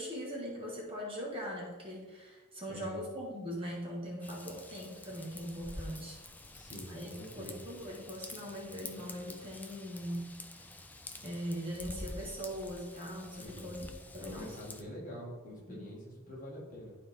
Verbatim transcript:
X ali que você pode jogar, né, porque são jogos Uhum. longos, né, então tem o fator tempo também que é importante. Sim, Aí ele me sim. contou, ele falou assim: "Não, mas meu irmão ele tem, eh, ele gerencia pessoas e tal, não sei o que coisa". Eu falei: Não, mas "Nossa". tá bem legal, como experiência super vale a pena.